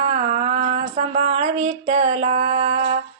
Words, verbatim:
सांभाळ विठ्ठला